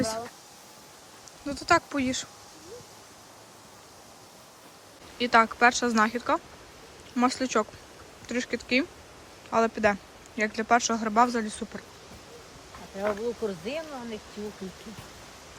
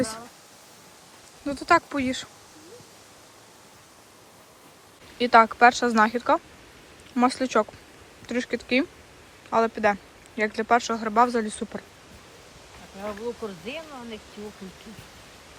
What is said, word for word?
Ну то так поїж. І так, перша знахідка. Маслячок. Трішки такий, але піде. Як для першого гриба взагалі супер. Треба було корзину, а не цю.